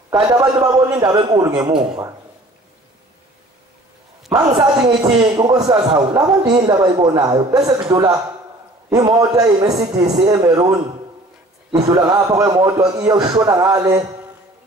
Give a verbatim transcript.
kanti abantu babona indaba enkulu ngemuva. Mangisathi ngithi kunkosikazi hawu labantu yini labayibonayo bese kudlula imoto eyiMercedes eMaroon idlula ngapha kwemoto iyoshona ngale